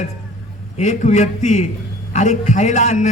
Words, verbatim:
एक व्यक्ती अरे खायला अन्न